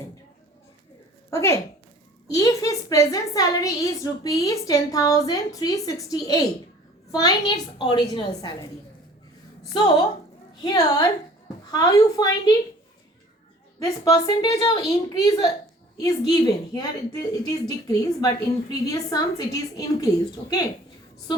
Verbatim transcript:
Okay. If his present salary is rupees ten thousand three hundred sixty-eight, find its original salary. So, here, how you find it? This percentage of increase is given. Here it is, it is decreased, but in previous sums it is increased. Okay. So,